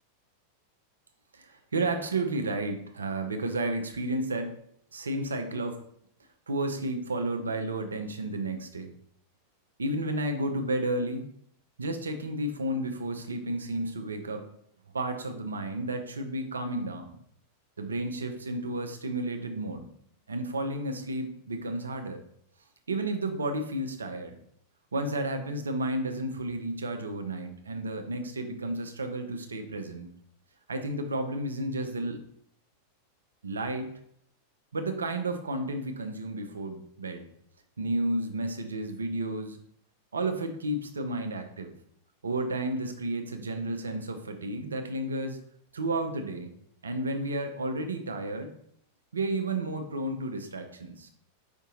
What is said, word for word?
You're absolutely right, uh, because I've experienced that same cycle of poor sleep followed by low attention the next day. Even when I go to bed early, just checking the phone before sleeping seems to wake up parts of the mind that should be calming down. The brain shifts into a stimulated mode, and falling asleep becomes harder, even if the body feels tired. Once that happens, the mind doesn't fully recharge overnight, and the next day becomes a struggle to stay present. I think the problem isn't just the l- light, but the kind of content we consume before bed. News, messages, videos, all of it keeps the mind active. Over time, this creates a general sense of fatigue that lingers throughout the day. And when we are already tired, we are even more prone to distractions.